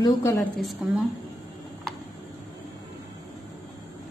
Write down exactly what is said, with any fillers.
Blue colour తీసుకుందాం.